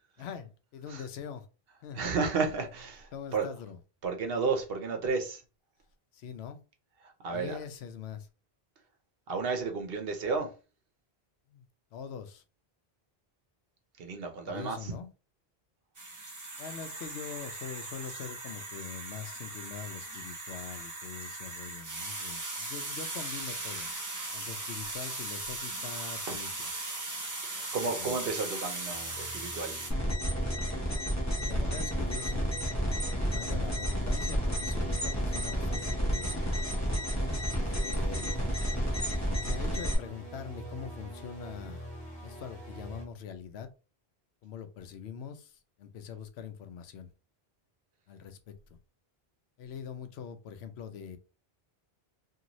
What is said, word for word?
Ay, es un deseo. ¿Cómo estás, ¿Por, bro? ¿por qué no dos? ¿Por qué no tres? Sí, ¿no? A ver, Tres es más. ¿alguna vez se te cumplió un deseo? Todos. Qué lindo, Por contame eso, más. ¿no? Bueno, es que yo soy, suelo ser como que más inclinado a lo espiritual y todo ese rollo, ¿no? De- Yo, yo combino todo, tanto espiritual, filosófica, política. ¿Cómo, cómo empezó tu camino espiritual? La verdad es curioso, valga la redundancia, porque soy una persona bastante curiosa. Eh, el hecho de preguntarme cómo funciona esto a lo que llamamos realidad, cómo lo percibimos, empecé a buscar información al respecto. He leído mucho, por ejemplo, de